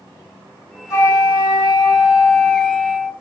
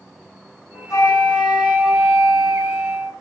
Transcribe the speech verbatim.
(no speech)